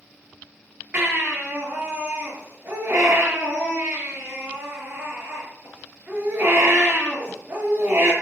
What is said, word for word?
(no speech)